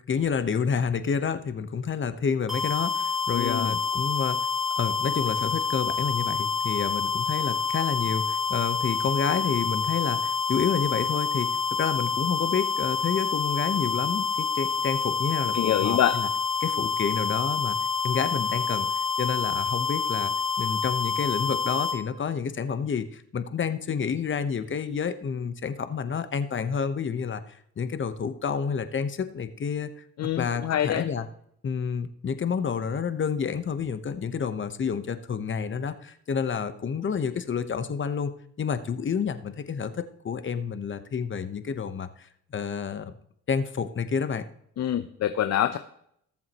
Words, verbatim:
kiểu như là, điệu đà này kia đó, thì mình cũng thấy là thiên về mấy cái đó. Rồi, ờ, Ừm. cũng, ơ, ờ, nói chung là sở thích cơ bản là như vậy, thì, ờ, mình cũng thấy là khá là nhiều. Ờ, thì con gái thì mình thấy là chủ yếu là như vậy thôi, thì thực ra là mình cũng hông có biết, ơ, thế giới của con gái nhiều lắm, cái trang trang phục như thế nào là Mình phù hiểu ý hợp hay bạn. là cái phụ kiện nào đó mà em gái mình đang cần. Cho nên là hông biết là, ừm, trong những cái lĩnh vực đó thì nó có những cái sản phẩm gì. Mình cũng đang suy nghĩ ra nhiều cái giới ừm, sản phẩm mà nó an toàn hơn, ví dụ như là những cái đồ thủ công hay là trang sức này kia, hoặc Ừm, là cũng có hay thể đấy. là, ừm, những cái món đồ nào đó nó đơn giản thôi, ví dụ có những cái đồ mà sử dụng cho thường ngày đó đó. Cho nên là cũng rất là nhiều cái sự lựa chọn xung quanh luôn. Nhưng mà chủ yếu nha, mình thấy cái sở thích của em mình là thiên về những cái đồ mà, ờ, trang phục này kia đó bạn. Ừm, về quần áo ch